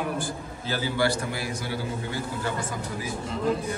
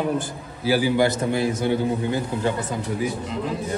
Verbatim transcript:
E ali embaixo também, zona do movimento, como já passámos ali. Uhum.